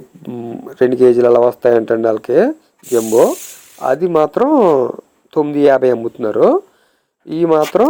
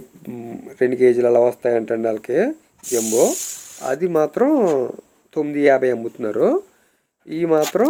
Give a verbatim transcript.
రెండు కేజీలు అలా వస్తాయంటండి వాళ్ళకి జంబో. అది మాత్రం తొమ్మిది యాభై అమ్ముతున్నారు. ఈ మాత్రం